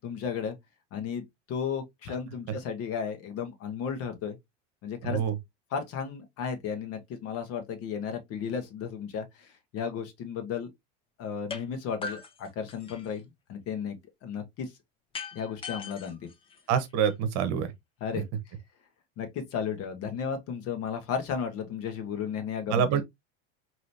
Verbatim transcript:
तुमच्याकडं आणि तो क्षण तुमच्यासाठी काय आहे एकदम अनमोल ठरतोय. म्हणजे खरंच हो. फार छान आहे ते आणि नक्कीच मला असं वाटतं, की येणाऱ्या पिढीला सुद्धा तुमच्या ह्या गोष्टींबद्दल अ, नेहमीच वाटेल, आकर्षण पण राहील आणि ते न नक्कीच ह्या गोष्टी अंमलात आणतील. हाच प्रयत्न चालू आहे. अरे! नक्कीच चालू ठेवा. धन्यवाद तुमचं. मला फार छान वाटलं तुमच्याशी बोलून आणि या मला पण गमती